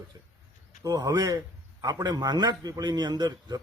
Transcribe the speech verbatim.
છે. તો હવે આપણે માંગનાથ પીપળીની અંદર